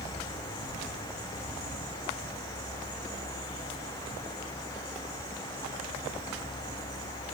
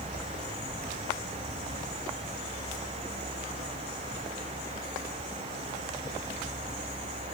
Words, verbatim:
(no speech)